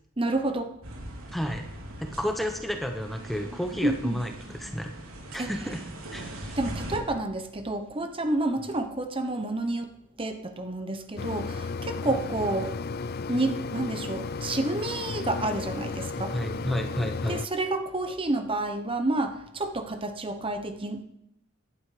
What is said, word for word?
なるほど。はい。なんか紅茶が好きだからではなく、コーヒーが飲まないことですね。でも例えばなんですけど、紅茶も、まあ、もちろん紅茶もものによってだと思うんですけど、結構こうに何でしょう、渋みがあるじゃないですか。はいはいはいはでい。それがコーヒーの場合はまあちょっと形を変えてに